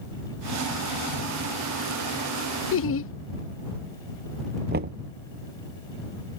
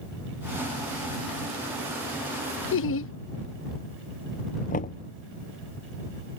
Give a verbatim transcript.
(no speech)